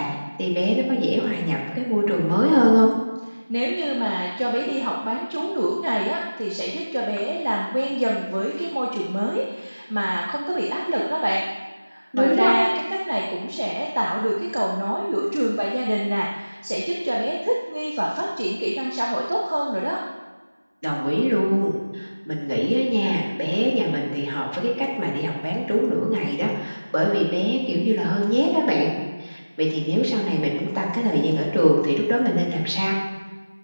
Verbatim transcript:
thì bé nó có dễ hòa nhập với cái môi trường mới hơn không? Nếu như mà cho bé đi học bán trú nửa ngày á, thì sẽ giúp cho bé làm quen dần với cái môi trường mới mà không có bị áp lực đó bạn. Ngoài Đúng đó. ra, cái cách này cũng sẽ tạo được cái cầu nối giữa trường và gia đình nè, sẽ giúp cho bé thích nghi và phát triển kỹ năng xã hội tốt hơn nữa đó. Đồng ý luôn. Mình nghĩ á nha, bé nhà mình thì hợp với cái cách mà đi học bán trú nửa ngày đó, bởi vì bé, kiểu như là, hơi nhát á bạn. Vậy thì nếu sau này mình muốn tăng cái thời gian ở trường thì lúc đó mình nên làm sao?